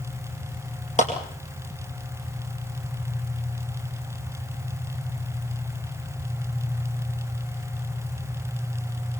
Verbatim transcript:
(no speech)